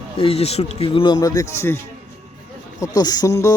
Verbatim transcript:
এই যে শুটকিগুলো আমরা দেখছি কত সুন্দর